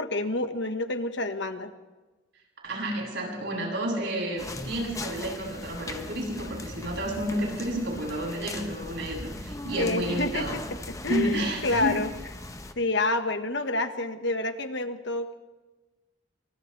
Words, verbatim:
Porque hay mu me imagino que hay mucha demanda. Ajá, exacto. Una, dos, eh, tienes que de ley contratar un paquete turístico, porque si no te vas con un paquete turístico, pues a dónde llegas, mejor una y otra. Y es muy Sí, limitado. claro. Sí, ah, bueno, no, gracias. De verdad que me gustó